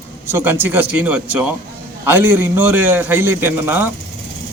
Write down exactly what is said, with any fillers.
So கன்சிகா ஸ்ரீன்னு வச்சோம். அதில் இன்னொரு ஹைலைட் என்னென்னா